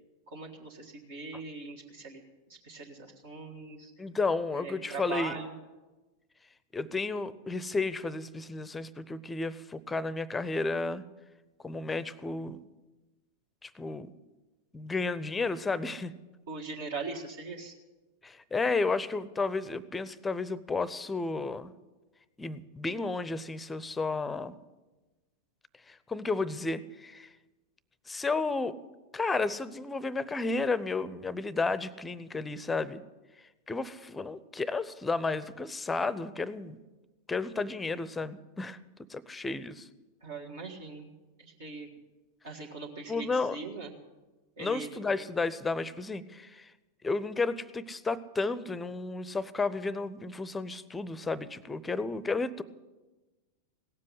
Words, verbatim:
como é que você se vê em especiali- especializações, Então, é o que eu é, te falei. trabalho? Eu tenho receio de fazer especializações porque eu queria focar na minha carreira como médico, tipo, ganhando dinheiro, sabe? O generalista, seria esse? É, eu acho que eu talvez, eu penso que talvez eu possa ir bem longe assim se eu só, como que eu vou dizer? Se eu, cara, se eu desenvolver minha carreira, meu, minha habilidade clínica ali, sabe? Porque eu, vou, eu não quero estudar mais, tô cansado, quero, quero juntar dinheiro, sabe? Tô de saco cheio disso. Ah, eu imagino. É que, assim, quando eu penso em Tipo, não, medicina, não estudar, ele, estudar, estudar, mas tipo assim, eu não quero, tipo, ter que estudar tanto e não só ficar vivendo em função de estudo, sabe? Tipo, eu quero, eu quero retorno.